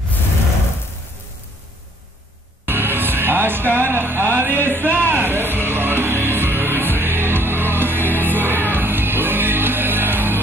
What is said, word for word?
Ashkan Alisar.